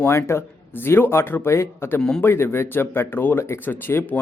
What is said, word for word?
point zero ਅੱਠ ਰੁਪਏ ਅਤੇ ਮੁੰਬਈ ਦੇ ਵਿੱਚ ਪੈਟਰੋਲ ਇੱਕ ਸੌ ਛੇ